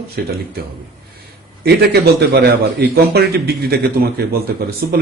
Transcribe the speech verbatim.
সেটা লিখতে হবে। এটাকে বলতে পারে আবার এই কম্পারেটিভ ডিগ্রিটাকে তোমাকে বলতে পারে সুপার